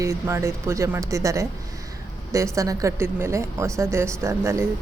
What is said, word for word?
ಇದು ಮಾಡಿ ಪೂಜೆ ಮಾಡ್ತಿದ್ದಾರೆ. ದೇವಸ್ಥಾನ ಕಟ್ಟಿದ ಮೇಲೆ ಹೊಸ ದೇವಸ್ಥಾನದಲ್ಲಿ